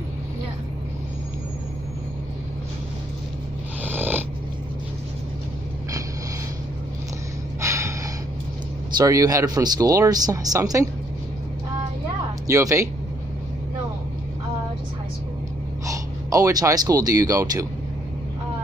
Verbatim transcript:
Yeah. So are you headed from school or something? Uh, yeah. U of A? No, uh, just high school. Oh, which high school do you go to?